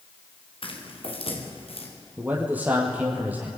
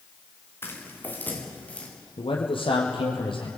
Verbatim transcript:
The web of the sound came from his hand.